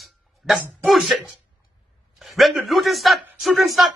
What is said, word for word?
That's bullshit. When the looting start, shooting start,